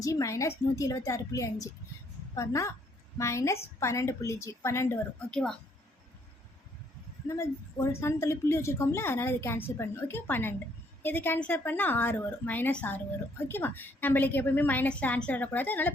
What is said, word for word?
G minus நூற்றி எழுபத்தி ஆறு புள்ளி அஞ்சு பண்ணால் மைனஸ் பன்னெண்டு புள்ளி ஜி பன்னெண்டு வரும். ஓகேவா, நம்ம ஒரு சனத்தள்ளி புள்ளி வச்சுருக்கோம்ல, அதனால் இது கேன்சல் பண்ணணும். ஓகே, பன்னெண்டு இது கேன்சல் பண்ணால் ஆறு வரும், மைனஸ் ஆறு வரும். ஓகேவா, நம்மளுக்கு எப்போயுமே மைனஸில் ஆன்சர் வரக்கூடாது, அதனால்